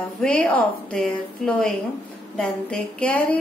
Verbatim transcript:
way of their flowing, then they carried